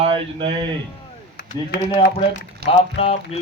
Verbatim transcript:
નહીં. દીકરીને આપણે બાપના